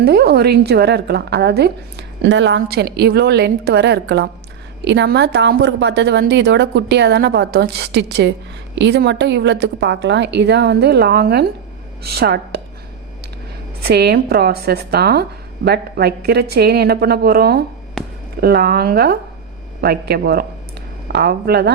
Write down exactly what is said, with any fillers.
வந்து ஒரு இன்ச் வரை இருக்கலாம். அதாவது இந்த லாங் செயின் இவ்வளோ லென்த் வரை இருக்கலாம். நம்ம தாம்பூருக்கு பார்த்தது வந்து இதோட குட்டியாக தானே பார்த்தோம் ஸ்டிச்சு. இது மட்டும் இவ்வளோத்துக்கு பார்க்கலாம். இதான் வந்து long and short. Same process தான். பட் வைக்கிற செயின் என்ன பண்ண போகிறோம், லாங்காக வைக்க போகிறோம். அவ்வளோதான்.